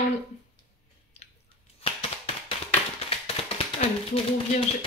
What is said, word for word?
Un taureau vierge